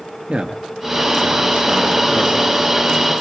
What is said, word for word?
Ja.